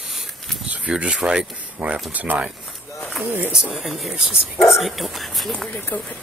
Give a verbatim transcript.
So if you're just right, what happened tonight? I'm gonna get some in here so I don't have anywhere to go.